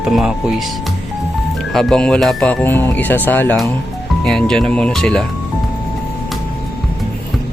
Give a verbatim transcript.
Ito mga kuys, habang wala pa akong isasalang, yan, dyan na muna sila.